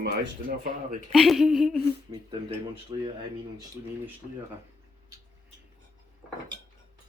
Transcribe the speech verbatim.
Am meisten Erfahrung mit dem Demonstrieren, äh, Ministrieren.